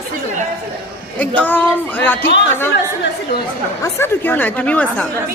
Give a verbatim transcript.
একদম ৰাতি খানা আছাতো কিয় নাই তুমিও আছা